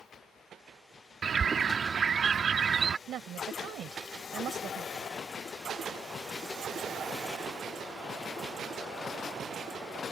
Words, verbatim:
Nothing of the kind. I must look at